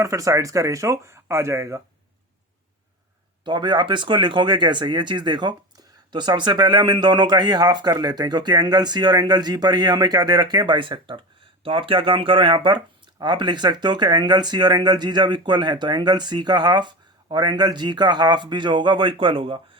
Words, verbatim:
और फिर साइड्स का रेशो आ जाएगा। तो अभी आप इसको लिखोगे कैसे, ये चीज़ देखो। तो सबसे पहले हम इन दोनों का ही हाफ कर लेते हैं, क्योंकि एंगल सी और एंगल जी पर ही हमें क्या दे रखे हैं, बाइसेक्टर। तो आप क्या काम करो, यहाँ पर आप लिख सकते हो कि एंगल सी और एंगल जी जब इक्वल हैं तो एंगल सी का हाफ और एंगल जी का हाफ भी जो होगा वो इक्वल होगा।